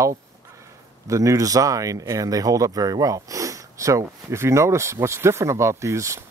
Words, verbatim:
the new design, and they hold up very well. So if you notice, what's different about these